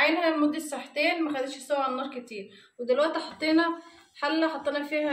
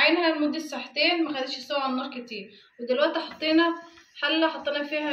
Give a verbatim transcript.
عينها لمده ساعتين ما خدتش سوا على النار كتير. ودلوقتي حطينا حله حطينا فيها